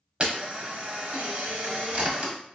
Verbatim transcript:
(no speech)